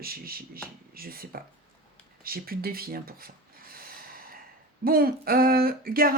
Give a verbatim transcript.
J'ai, j'ai, j'ai, je sais pas. J'ai plus de défi hein, pour ça. Bon, euh, Gara.